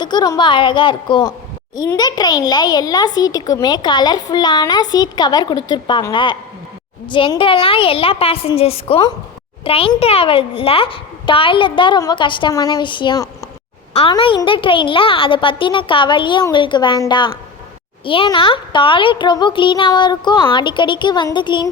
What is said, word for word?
இதுக்கு ரொம்ப அழகாக இருக்கும். இந்த ட்ரெயினில் எல்லா சீட்டுக்குமே கலர்ஃபுல்லான சீட் கவர் கொடுத்துருப்பாங்க. ஜென்ரலாக எல்லா பேசஞ்சர்ஸ்க்கும் ட்ரெயின் ட்ராவலில் டாய்லெட் தான் ரொம்ப கஷ்டமான விஷயம். ஆனால் இந்த ட்ரெயினில் அதை பற்றின கவலையே உங்களுக்கு வேண்டாம். ஏன்னா டாய்லெட் ரொம்ப க்ளீனாகவும் இருக்கும். அடிக்கடிக்கு வந்து க்ளீன்